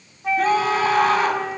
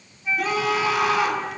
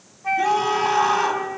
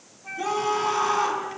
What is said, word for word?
(no speech)